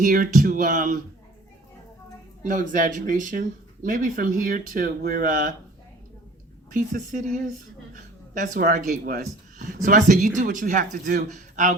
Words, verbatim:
here to, um, no exaggeration, maybe from here to where uh, Pizza City is. That's where our gate was. So I said, you do what you have to do. I'll